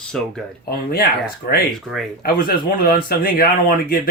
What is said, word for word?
so good. Oh, yeah, yeah, it was great. It was great. I was, it was one of the unsung things. I don't want to give